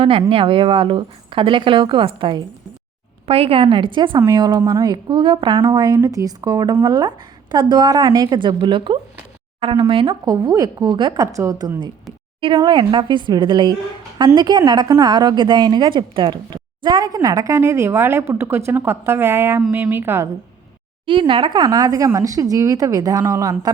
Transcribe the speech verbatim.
అన్ని అవయవాలు కదలికలోకి వస్తాయి. పైగా నడిచే సమయంలో మనం ఎక్కువగా ప్రాణవాయువును తీసుకోవడం వల్ల తద్వారా అనేక జబ్బులకు కారణమైన కొవ్వు ఎక్కువగా ఖర్చు అవుతుంది. శరీరంలో ఎండార్ఫిన్స్ విడుదలై అందుకే నడకను ఆరోగ్యదాయనిగా చెప్తారు. నిజానికి నడక అనేది ఇవాళే పుట్టుకొచ్చిన కొత్త వ్యాయామమేమీ కాదు. ఈ నడక అనాదిగా మనిషి జీవిత విధానంలో అంతర్